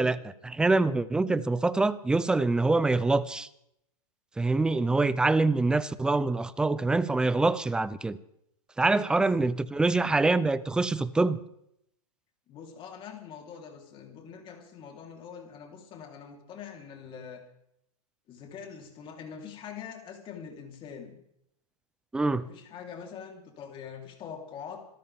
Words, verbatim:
لا احيانا ممكن في فتره يوصل ان هو ما يغلطش، فاهمني؟ ان هو يتعلم من نفسه بقى ومن اخطائه كمان فما يغلطش بعد كده. انت عارف حوار ان التكنولوجيا حاليا بقت تخش في الطب؟ بص، اه انا عارف الموضوع ده، بس ب- نرجع بس لموضوعنا الاول. انا بص، انا انا مقتنع ان ال- الذكاء الاصطناعي، ان مفيش حاجه اذكى من الانسان. امم. مفيش حاجه مثلا تط... يعني مفيش توقعات